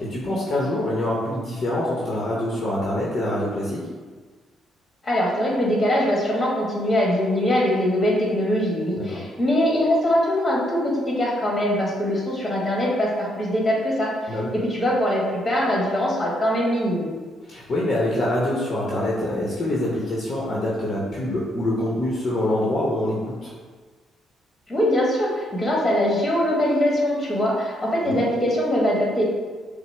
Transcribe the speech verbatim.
Et tu penses qu'un jour, il n'y aura plus de différence entre la radio sur internet et la radio classique? Alors, c'est vrai que le décalage va sûrement continuer à diminuer avec les nouvelles technologies, oui. D'accord. Mais il restera toujours un tout petit écart quand même, parce que le son sur Internet passe par plus d'étapes que ça. Bah Et oui. puis tu vois, pour la plupart, la différence sera quand même minime. Oui, mais avec la radio sur internet, est-ce que les applications adaptent la pub ou le contenu selon l'endroit où on écoute? Oui, bien sûr, grâce à la géolocalisation, tu vois. En fait, les applications peuvent adapter